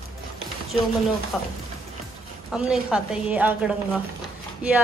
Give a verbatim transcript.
जो मनो खाओ, हम नहीं खाते ये आगड़ंगा। ये